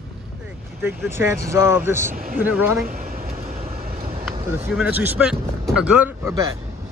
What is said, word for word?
Do you think the chances of this unit running for the few minutes we spent are good or bad?